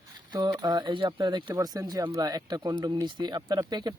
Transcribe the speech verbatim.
তো এই যে আপনারা দেখতে পাচ্ছেন যে আমরা একটা কন্ডম নিছি, আপনারা প্যাকেট